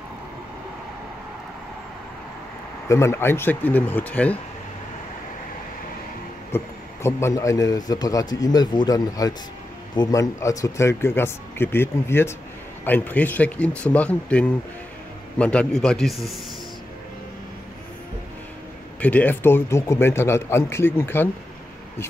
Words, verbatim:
Wenn man eincheckt in dem Hotel, bekommt man eine separate E-Mail, wo dann halt, wo man als Hotelgast gebeten wird, ein Pre-Check-In zu machen, den man dann über dieses P D F-Dokument dann halt anklicken kann. Ich